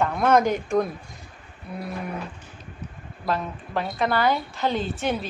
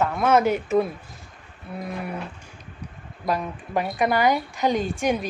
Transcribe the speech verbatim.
打骂的顿，嗯，bằng bằng cái này thay lý trên vì